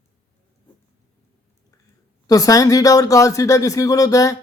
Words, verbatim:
तो sine theta और cos theta किसके इक्वल होता है?